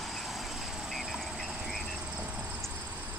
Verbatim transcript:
(no speech)